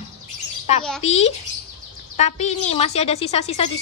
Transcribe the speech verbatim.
Tapi, yeah. tapi ini masih ada sisa-sisa di